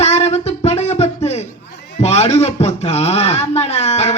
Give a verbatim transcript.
தார வந்து படுக பத்து படுக பத்தா ஆமாடா